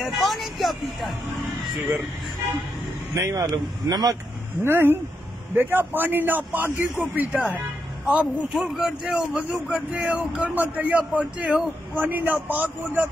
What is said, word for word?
पानी क्या पीता है? शुगर नहीं मालूम। नमक नहीं बेटा, पानी नापाकी को पीता है। आप गुस्ल करते हो, वजू करते हो, कलमा तैयार पढ़ते हो, पानी नापाक हो जाता